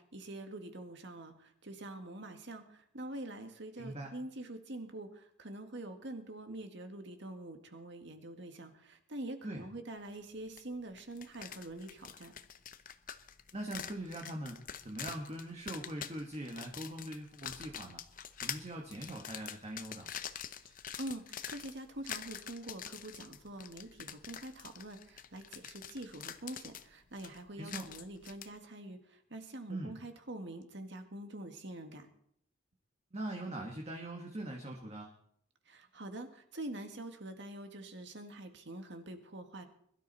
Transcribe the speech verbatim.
一些陆地动物上了，就像猛犸象。那未来随着基明白。因技术进步，可能会有更多灭绝陆地动物成为研究对象，但也可能对，会带来一些新的生态和伦理挑战。那像科学家他们怎么样跟社会各界来沟通这些复活计划呢？肯定是要减少大家的担忧的。嗯，科学家通常会通过科普讲座、媒体和公开讨论来解释技术和风险。那也还会邀请没错。伦理专家参与，让项目公开嗯，透明，增加公众的信任感。那有哪一些担忧是最难消除的？好的，最难消除的担忧就是生态平衡被破坏，